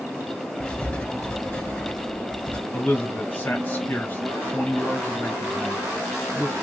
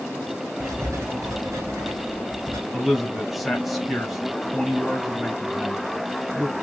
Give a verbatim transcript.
Elizabeth sat scarcely twenty yards away from him, with